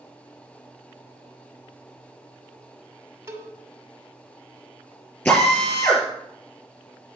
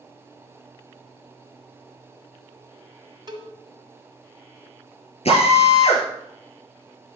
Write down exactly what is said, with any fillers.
(no speech)